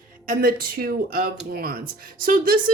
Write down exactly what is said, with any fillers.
and the Two of Wands. So this